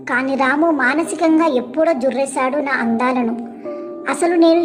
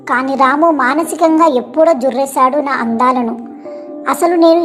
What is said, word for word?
కానీ రాము మానసికంగా ఎప్పుడో జుర్రేశాడు నా అందాలను. అసలు నేను